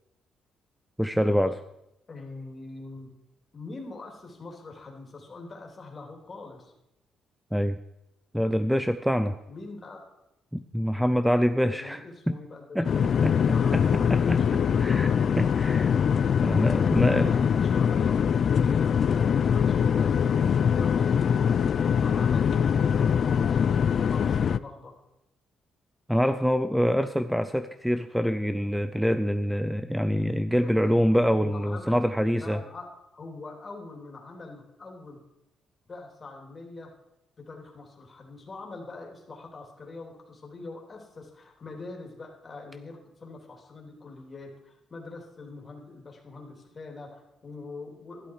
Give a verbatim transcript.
خش على اللي بعده. إيه، مين مؤسس مصر الحديثة؟ السؤال بقى سهل اهو خالص. ايوه، لا ده الباشا بتاعنا، مين بقى؟ محمد علي باشا. امال اسمه ايه بقى الباشا ده؟ ن- ن- محدش يعرف ينطق الاسم الحقيقي، محدش يعرف ينطق الاسم الحقيقي. عمل عصر النهضة. انا عارف ان هو ارسل بعثات كتير خارج البلاد لل يعني جلب العلوم بقى وال- طب والصناعات عمل، لا الحديثة. ع- هو أول من عمل أول بعثة علمية في تاريخ مصر الحديث، وعمل بقى إصلاحات عسكرية واقتصادية، وأسس مدارس بقى اللي هي بتتسمى في عصرنا دي كليات. مدرسة المهندس الباشمهندس خانة و... و...